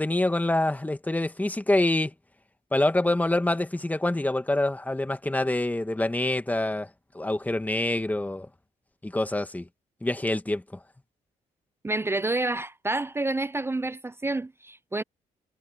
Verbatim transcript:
tenido con la, la historia de física y para la otra podemos hablar más de física cuántica, porque ahora hablé más que nada de, de planetas, agujeros negros y cosas así. Viaje del tiempo. Me entretuve bastante con esta conversación. Bueno,